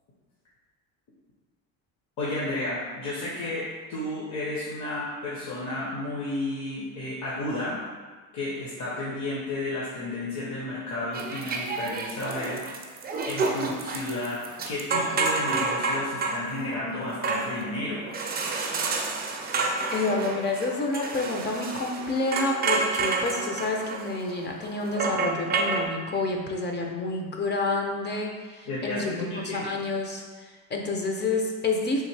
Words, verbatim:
Oye, Andrea, yo sé que tú eres una persona muy eh, aguda que está pendiente de las tendencias del mercado y me gustaría saber en tu ciudad qué tipo de negocios están generando bastante dinero. Eduardo, mira, esa es una pregunta muy compleja porque pues tú sabes que Medellín ha tenido un desarrollo económico y empresarial muy grande Desde en los hace mucho últimos tiempo. años. Entonces es, es difícil